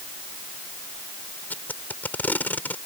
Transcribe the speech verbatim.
(no speech)